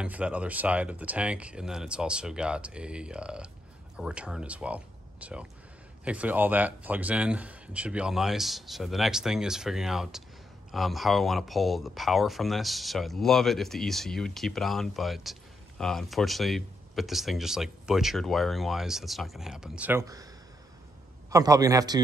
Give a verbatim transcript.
for that other side of the tank, and then it's also got a, uh, a return as well. So thankfully all that plugs in and should be all nice. So the next thing is figuring out um, how I want to pull the power from this. So I'd love it if the E C U would keep it on, but uh, unfortunately with this thing just like butchered wiring wise, that's not going to happen. So I'm probably going to have to